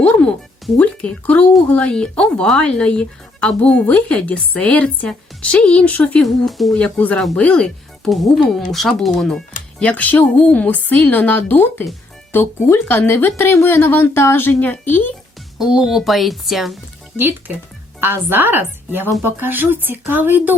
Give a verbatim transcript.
форму кульки круглої, овальної або у вигляді серця чи іншу фігурку, яку зробили по гумовому шаблону. Якщо гуму сильно надути, то кулька не витримує навантаження і лопається. Дітки, а зараз я вам покажу цікавий